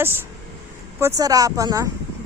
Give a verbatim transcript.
поцарапана.